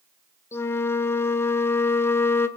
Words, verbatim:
(no speech)